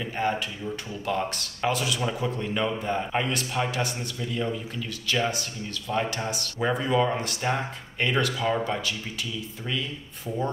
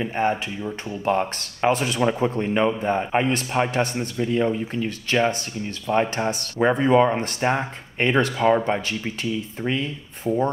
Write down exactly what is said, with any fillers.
and add to your toolbox. I also just want to quickly note that I use PyTest in this video. You can use Jest, you can use Vitest. Wherever you are on the stack, Aider is powered by G P T three, four,